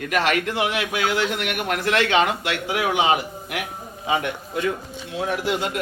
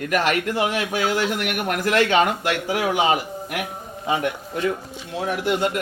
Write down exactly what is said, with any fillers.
ഇതിന്റെ ഹൈറ്റ് എന്ന് പറഞ്ഞാൽ ഇപ്പൊ ഏകദേശം നിങ്ങൾക്ക് മനസ്സിലായി കാണും. ഇത്രയുള്ള ആള് ഏഹ് ആണ്ട് ഒരു മോനടുത്ത് നിന്നിട്ട്